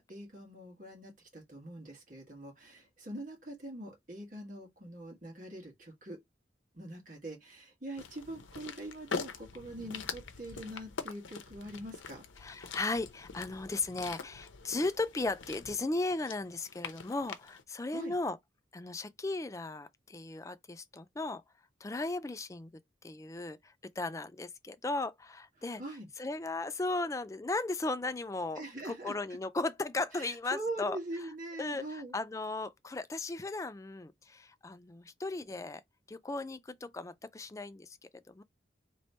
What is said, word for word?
映画もご覧になってきたと思うんですけれども、その中でも映画のこの流れる曲の中で、いや、一番これが今でも心に残っているなっていう曲はありますか？はい、あのですね、ズートピアっていうディズニー映画なんですけれども、それはい。の、あの、シャキーラっていうアーティストのトライエブリシングっていう歌なんですけど、で、はい。それがそうなんです。なんでそんなにも心に残ったかと言いますそうでと、すよね。うん、はい。あの、これ私普段、あの、一人で旅行に行くとか全くしないんですけれども